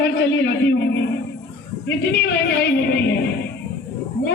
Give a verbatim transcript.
चली रहती हूँ, इतनी महंगाई हो गई है।